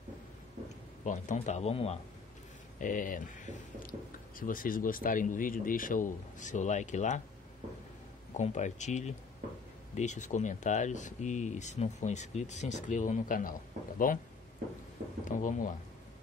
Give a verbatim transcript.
Bom, então tá, vamos lá. É, se vocês gostarem do vídeo, deixa o seu like lá, compartilhe, deixe os comentários e se não for inscrito, se inscrevam no canal, tá bom? Então vamos lá.